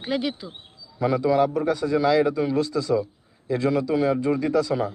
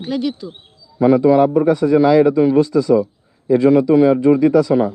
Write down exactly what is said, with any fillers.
দিত মানে তোমার আব্বুর কাছে যে না এটা তুমি বুঝতেছো এর জন্য তুমি আর জোর দিতেছো না